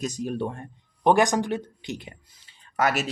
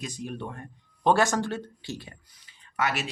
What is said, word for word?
के C L दो हैं। हो गया संतुलित, ठीक है। आगे